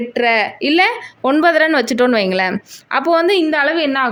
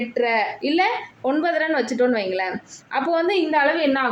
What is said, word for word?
எட்டரை இல்லை ஒன்பதரைன்னு வச்சுட்டோன்னு வைங்களேன். அப்போ வந்து இந்த அளவு என்ன